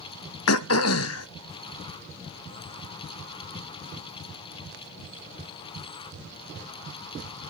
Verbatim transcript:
(no speech)